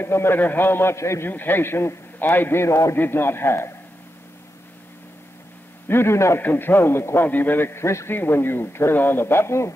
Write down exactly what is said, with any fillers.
no matter how much education I did or did not have. You do not control the quantity of electricity when you turn on the button.